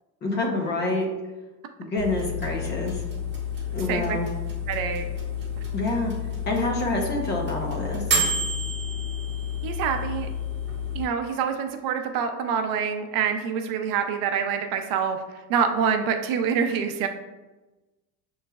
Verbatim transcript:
Right? Goodness gracious. Same with Well, headache. yeah. And how's your husband feel about all this? He's happy. You know, he's always been supportive about the modeling, and he was really happy that I landed myself not one, but two interviews. Yep.